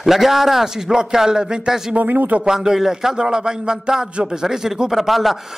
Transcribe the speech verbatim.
La gara si sblocca al ventesimo minuto quando il Caldarola va in vantaggio, Pesaresi recupera palla